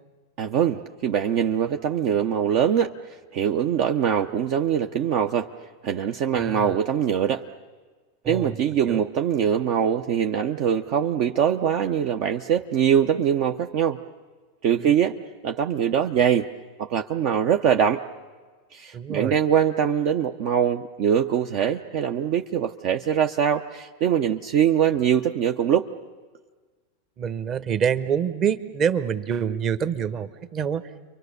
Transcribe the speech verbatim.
À vâng, khi bạn nhìn qua cái tấm nhựa màu lớn á, hiệu ứng đổi màu cũng giống như là kính màu thôi. Hình ảnh sẽ mang màu của À, tấm nhựa đó. Nếu mà ồ, chỉ mình dùng hiểu. một tấm nhựa màu á, thì hình ảnh thường không bị tối quá như là bạn xếp nhiều tấm nhựa màu khác nhau. Trừ khi á, là tấm nhựa đó dày hoặc là có màu rất là đậm. Đúng Bạn rồi. đang quan tâm đến một màu nhựa cụ thể hay là muốn biết cái vật thể sẽ ra sao nếu mà nhìn xuyên qua nhiều tấm nhựa cùng lúc? Mình á thì đang muốn biết nếu mà mình dùng nhiều tấm nhựa màu khác nhau á,